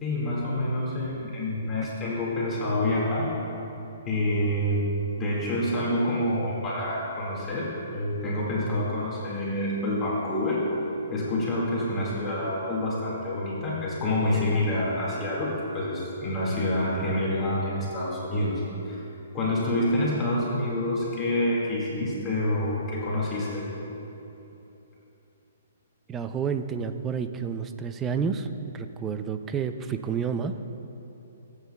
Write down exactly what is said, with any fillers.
Sí, más o menos en, en un mes tengo pensado viajar. Eh, de hecho, es algo como para conocer. Eh, tengo pensado conocer pues, Vancouver. He escuchado que es una ciudad pues, bastante bonita. Es como muy similar a Seattle, que pues, es una ciudad gemela en Estados Unidos. Cuando estuviste en Estados Unidos, ¿qué, qué hiciste o qué conociste? Era joven, tenía por ahí que unos trece años. Recuerdo que fui con mi mamá